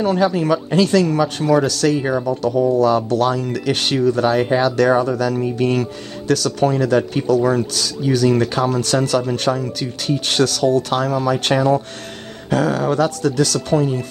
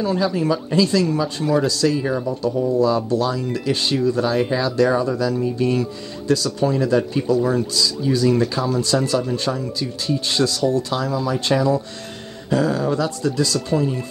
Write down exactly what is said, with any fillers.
I don't have any mu anything much more to say here about the whole uh, blind issue that I had there, other than me being disappointed that people weren't using the common sense I've been trying to teach this whole time on my channel. Uh, well, that's the disappointing